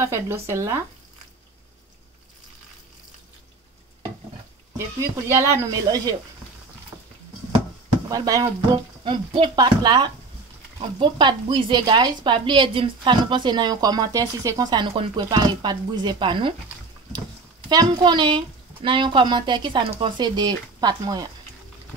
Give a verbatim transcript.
rafetlu celle-là. Et puis pour y aller nous mélanger. On va faire un bon un bon pâte là. Un bon pâte brisée guys. Pas oublier de dire ça nous penser dans un commentaire si c'est comme ça nous qu'on préparer pâte brisée par nous. Fais-moi connaître dans un commentaire qui ça nous penser de pâte moyen.